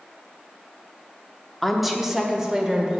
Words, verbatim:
I'm two seconds later and